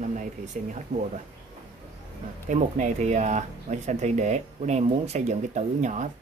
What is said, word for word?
Năm nay thì xem như hết mùa rồi. Cái mục này thì uh, Sinh Thi để bữa nay muốn xây dựng cái tử nhỏ